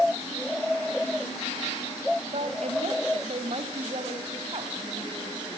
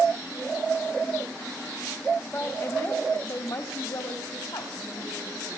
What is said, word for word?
But admittedly, they might be jealous as hell.